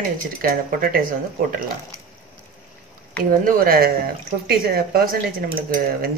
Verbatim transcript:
வச்சிருக்க அந்த பொட்டேட்டோஸ் வந்து போட்டுடலாம். இது வந்து ஒரு ஃபிஃப்டி பர்சன்டேஜ் நம்மளுக்கு வெந்து